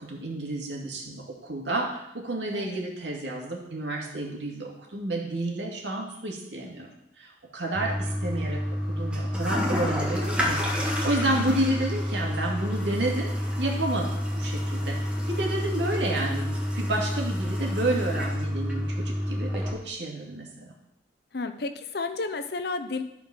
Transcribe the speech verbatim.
okudum İngilizce dışında okulda. Bu konuyla ilgili tez yazdım. Üniversiteyi bu dilde okudum ve dilde şu an su isteyemiyorum. O kadar istemeyerek okudum, o kadar öğrenerek okudum. O yüzden bu dili dedim ki yani ben bunu denedim, yapamadım bu şekilde. Bir de dedim böyle yani. Bir başka bir dili de böyle öğrenmeliyim çocuk gibi ve çok işe yaradı mesela. Ha, peki sence mesela dil